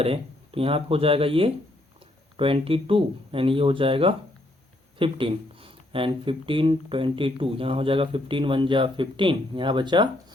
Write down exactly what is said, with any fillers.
करें तो यहाँ पे हो जाएगा ये ट्वेंटी टू एंड ये हो जाएगा fifteen and fifteen twenty two, यहाँ हो जाएगा फिफ्टीन वन जा फिफ्टीन, यहाँ बचा